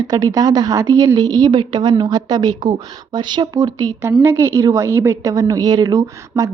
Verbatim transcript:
ಕಡಿದಾದ ಹಾದಿಯಲ್ಲಿ ಈ ಬೆಟ್ಟವನ್ನು ಹತ್ತಬೇಕು. ವರ್ಷ ಪೂರ್ತಿ ತಣ್ಣಗೆ ಇರುವ ಈ ಬೆಟ್ಟವನ್ನು ಏರಲು